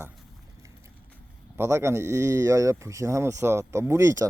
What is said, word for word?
바닷가는 이 푹신하면서 또 물이 있잖아.